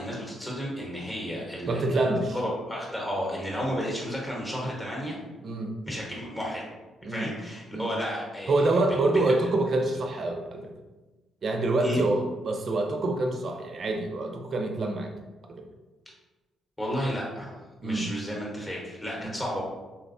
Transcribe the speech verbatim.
الناس بتتصدم إن هي ال ما ال بتتلمّش. الطُرق آخدة آه، إن لو ما بدأتش مذاكرة من شهر تمانية إمم. مش هتجيب مجموع حلو، فاهم؟ إمم. اللي هو لأ هو آآ دوّة بت برضه بت وقتكم ما كانش صح أوي على فكرة. يعني دلوقتي إيه؟ آه، بس وقتكم ما كانش صح، يعني عادي وقتكم كان يتلَم عادي على فكرة. والله لأ، مش إمم. مش زي ما أنت فاكر، لأ كانت صعبة.